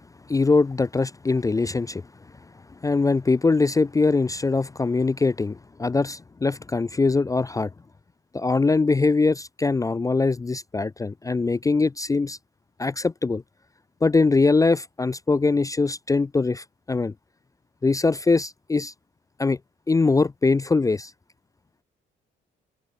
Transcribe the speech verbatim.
erode the trust in relationship. And when people disappear instead of communicating, others left confused or hurt. The online behaviors can normalize this pattern and making it seems acceptable. But in real life, unspoken issues tend to ref- I mean resurface is I mean in more painful ways.